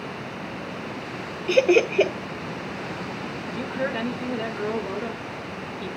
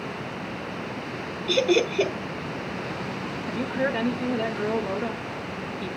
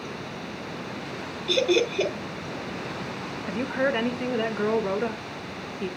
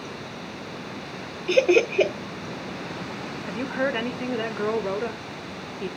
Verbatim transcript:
Have you heard anything of that girl, Rhoda?